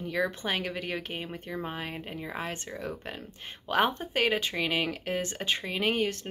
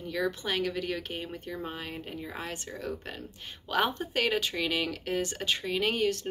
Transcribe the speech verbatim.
You're playing a video game with your mind and your eyes are open. Well, Alpha Theta training is a training used in